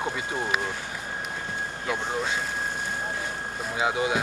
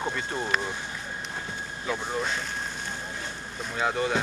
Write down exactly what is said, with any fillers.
Kupi tu dobro došao. Da mu ja dodajem.